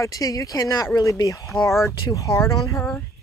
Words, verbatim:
Too, you cannot really be hard, too hard on her.